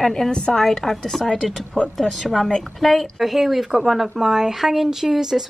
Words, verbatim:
and inside I've decided to put the ceramic plate. So here we've got one of my hanging shoes. This